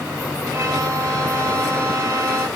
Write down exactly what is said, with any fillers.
(no speech)